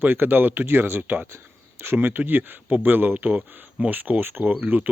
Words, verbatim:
яка дала тоді результат, що ми тоді побили ото московського лютого